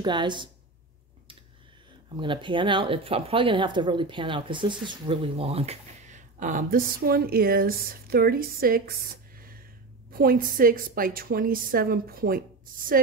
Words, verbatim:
Guys, I'm going to pan out. I'm probably going to have to really pan out because this is really long. Um, this one is thirty-six point six by twenty-seven point six.